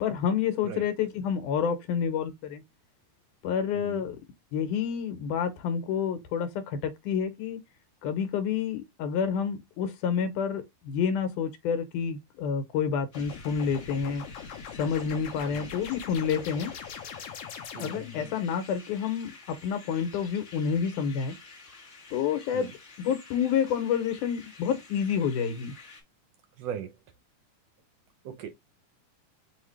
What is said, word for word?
पर हम ये सोच रहे राइट। थे कि हम और ऑप्शन इवॉल्व करें। पर हुँ, हुँ। यही बात हमको थोड़ा-सा खटकती है कि कभी-कभी अगर हम उस समय पर ये ना सोचकर कि अ, कोई बात नहीं सुन लेते हैं, समझ नहीं पा रहे हैं तो भी सुन लेते हैं। हुँ, अगर हुँ। ऐसा ना करके हम अपना पॉइंट ऑफ व्यू उन्हें भी समझाएँ, तो हुँ, शायद वो टू वे कन्वर्सेशन बहुत ईज़ी हो जाएगी। Right, okay.